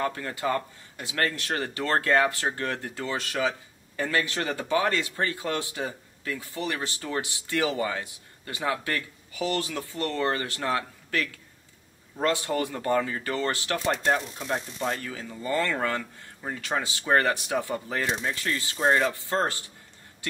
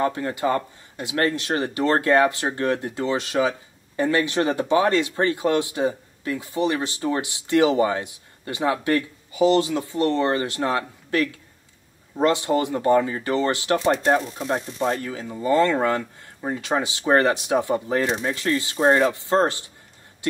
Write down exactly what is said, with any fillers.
topping on top is making sure the door gaps are good, the door's shut, and making sure that the body is pretty close to being fully restored steel-wise. There's not big holes in the floor, there's not big rust holes in the bottom of your doors. Stuff like that will come back to bite you in the long run when you're trying to square that stuff up later. Make sure you square it up first to